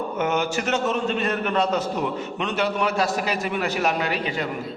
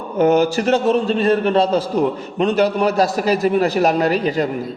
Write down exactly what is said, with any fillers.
छिद्र करून जमीन राहत असतो, म्हणून त्याला तुम्हाला जास्त काही जमीन अशी लागणार आहे याच्यावर नाही.